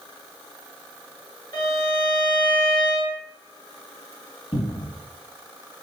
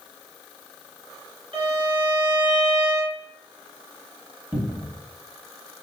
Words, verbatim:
(no speech)